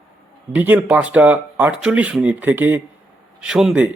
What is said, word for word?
বিকেল পাঁচটা আটচল্লিশ মিনিট থেকে সন্ধে